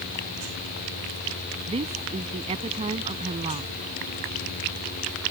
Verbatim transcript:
This is the epitome of her love.